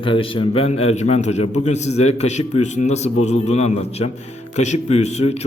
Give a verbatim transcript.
Kardeşlerim, ben Ercüment Hoca. Bugün sizlere kaşık büyüsünün nasıl bozulduğunu anlatacağım. Kaşık büyüsü çok